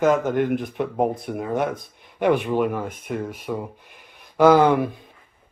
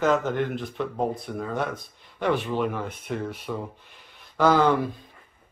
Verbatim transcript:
that, that he didn't just put bolts in there. That's, that was really nice too. So, um,